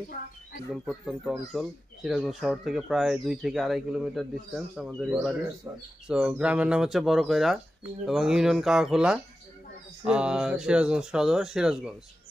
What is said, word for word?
একদম প্রত্যন্ত অঞ্চল, সিরাজগঞ্জ শহর থেকে প্রায় দুই থেকে আড়াই কিলোমিটার ডিস্টেন্স আমাদের এই বাড়ি। সো গ্রামের নাম হচ্ছে বড়কৈরা এবং ইউনিয়ন কাওয়াখোলা, সিরাজগঞ্জ সদর, সিরাজগঞ্জ।